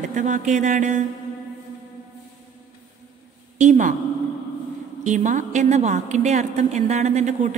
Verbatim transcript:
അടുത്ത വാക്ക് ഏതാണ്? ഇമ. ഇമ എന്ന വാക്കിന്റെ അർത്ഥം എന്താണെന്ന് എൻ്റെ കൂട്ടർ